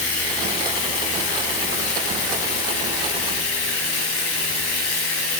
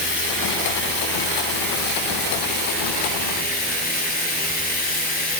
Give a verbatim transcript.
(no speech)